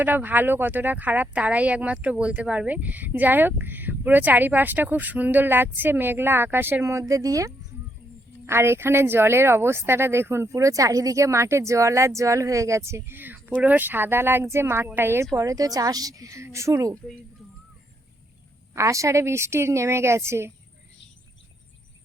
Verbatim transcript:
কতটা ভালো কতটা খারাপ তারাই একমাত্র বলতে পারবে। যাই হোক, পুরো চারিপাশটা খুব সুন্দর লাগছে মেঘলা আকাশের মধ্যে দিয়ে। আর এখানে জলের অবস্থাটা দেখুন, পুরো চারিদিকে মাঠে জল আর জল হয়ে গেছে, পুরো সাদা লাগছে মাঠটা। এরপরে তো চাষ শুরু, আষাঢ়ে বৃষ্টির নেমে গেছে।